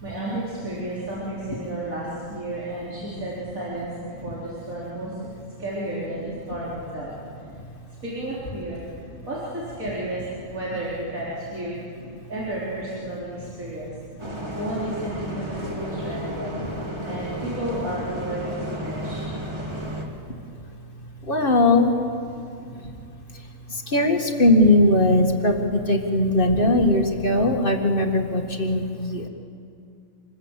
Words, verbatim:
My aunt experienced something similar last year, and she said the silence before the storm was scarier than the storm itself. Speaking of fear, what's the scariest weather event you've ever personally experienced? The one isn't even the school anymore, and people are already on edge. Well, scariest for me was probably Typhoon Glenda years ago. I remember watching the